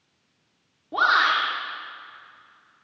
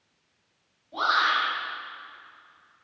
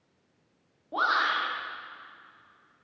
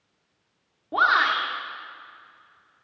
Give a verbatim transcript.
Why?